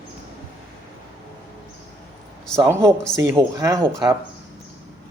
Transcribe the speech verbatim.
สองหก สี่หก ห้าหกครับ